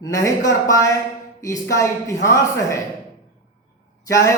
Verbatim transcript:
नहीं कर पाए, इसका इतिहास है। चाहे